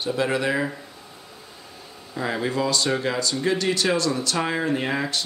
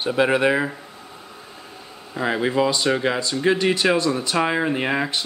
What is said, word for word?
Is that better there? Alright, we've also got some good details on the tire and the axle.